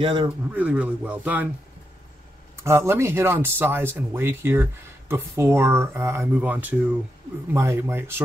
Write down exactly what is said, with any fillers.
together. Really, really well done. Uh, let me hit on size and weight here before uh, I move on to my, my sort